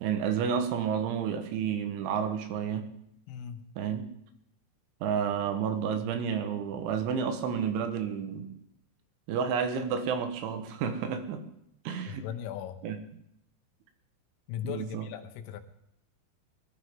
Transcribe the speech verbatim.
يعني الأسباني أصلا معظمه بيبقى فيه من العربي شوية. مم. فاهم. فبرضه أسبانيا، وأسبانيا أصلا من البلاد اللي الواحد عايز يحضر فيها ماتشات. اسبانيا اه من الدول الجميله بالظبط. على فكره.